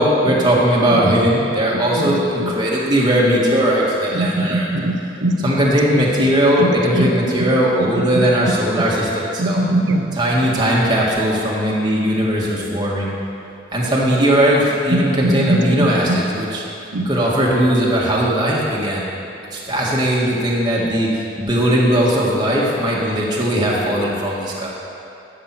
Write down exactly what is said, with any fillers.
Oh, we're talking about hidden. There are also incredibly rare meteorites that land on Earth. Some contain material, they contain material older than our solar system itself. Tiny time capsules from when the universe was forming. And some meteorites even contain amino acids, which could offer clues about how life began. It's fascinating to think that the building blocks of life might literally have fallen from the sky.